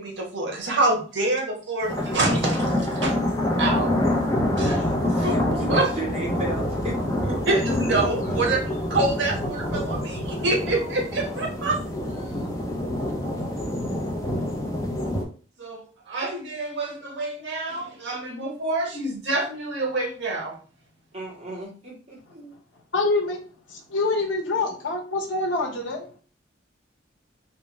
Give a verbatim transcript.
the floor, because how dare the floor be out? What's your name, Bill? No, water, cold ass water fell on me. So Auntie Dare wasn't awake now. I mean, before, she's definitely awake now. Mm-mm. How do you make? You ain't even drunk. What's going on, Jeanette?